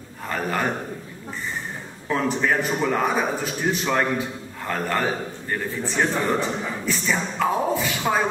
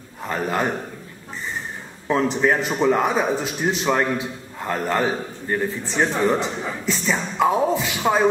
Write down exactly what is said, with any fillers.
Halal. Und während Schokolade also stillschweigend Halal verifiziert wird, ist der Aufschrei